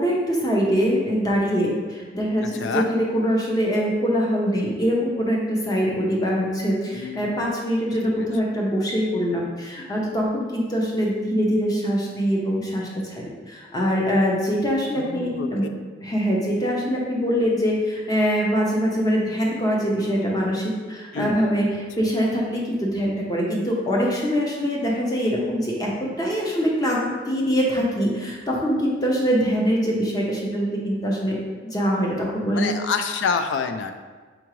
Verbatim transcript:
আরেকটু সাইডে এ দাঁড়িয়ে দেখা যাচ্ছে যে আচ্ছা। যেখানে কোন আসলে অ্যা কোলাহল নেই। এরকম কোন একটা সাইড বলি বা হচ্ছে অ্যা পাঁচ মিনিটের জন্য বুঝতে কোথাও পেরেছি। একটা বসেই পড়লাম। আ তো তখন কিন্তু আসলে ধীরে, ধীরে শ্বাস নেই এবং শ্বাসটা ছাড়ি। আর আ যেটা আসলে ও আপনি আম ওকে। হ্যাঁ, হ্যাঁ, যেটা আসলে আপনি বললেন যে অ্যা মাঝে, মাঝে মানে ধ্যান করার যে বিষয়টা মানসিক আ হুম, ভাবে জি। প্রেশারে থাকলেই কিন্তু ধ্যানটা করে। কিন্তু অনেক সময় আসলে দেখা যায় এরকম যে এতটাই আসলে ক্লান্তি নিয়ে থাকি, তখন কিন্তু আসলে ধ্যানের যে বিষয়টা সেটাতে কিন্তু আসলে যাওয়া হয় না। তখন মনে মানে হয় আশা হয় না।